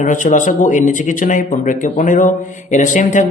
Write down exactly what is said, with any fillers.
আমরা চলে আসবো, এর নিচে কিছু নেই, পনেরো কে পনেরো, এটা সেম থাকবে।